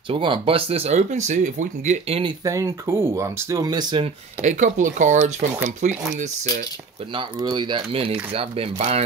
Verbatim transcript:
So we're going to bust this open, see if we can get anything cool. I'm still missing a couple of cards from completing this set, but not really that many because I've been buying